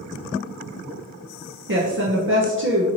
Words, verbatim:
Yes, and the best too.